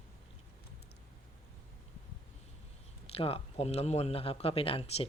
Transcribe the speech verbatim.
ก็พรมน้ำมนต์นะครับก็เป็นอันเสร็จ